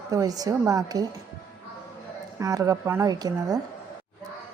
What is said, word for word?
ഇത് ഒഴിച്ചു. ബാക്കി ആറ് കപ്പാണ് ഒഴിക്കുന്നത്.